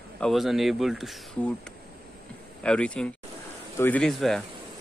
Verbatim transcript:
I was unable to shoot everything. तो इधर ही है